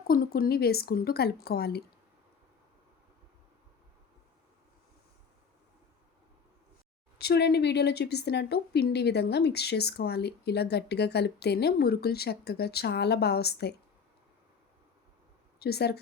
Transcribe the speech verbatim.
కొన్ని కొన్ని వేసుకుంటూ కలుపుకోవాలి. చూడండి, వీడియోలో చూపిస్తున్నట్టు పిండి విధంగా మిక్స్ చేసుకోవాలి. ఇలా గట్టిగా కలిపితేనే మురుకులు చక్కగా చాలా బాగా వస్తాయి. చూసారు